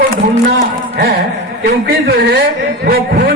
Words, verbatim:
ढूंढना है, क्योंकि जो है वो खून